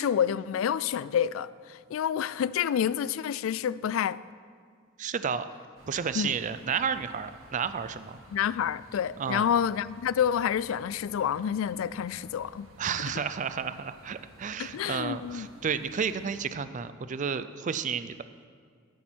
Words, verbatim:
是我就没有选这个，因为我这个名字确实是不太。是的，不是很吸引人。嗯、男孩儿女孩儿？男孩儿是吗？男孩儿，对。嗯、然后，然后他最后还是选了《狮子王》，他现在在看《狮子王》。嗯，对，你可以跟他一起看看，我觉得会吸引你的。